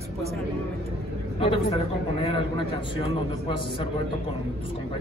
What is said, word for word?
Se puede hacer en algún momento. ¿No te gustaría componer alguna canción donde puedas hacer dueto con tus compañeros?